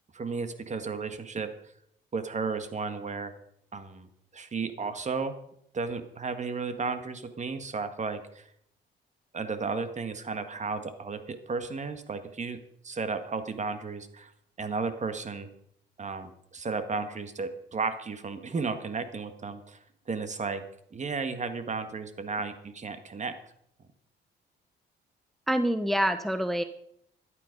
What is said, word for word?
For me, it's because the relationship with her is one where, um, she also doesn't have any really boundaries with me, so I feel like and then the other thing is kind of how the other pe person is, like, if you set up healthy boundaries and the other person, um, set up boundaries that block you from, you know, connecting with them, then it's like, yeah, you have your boundaries, but now you can't connect. I mean, yeah, totally.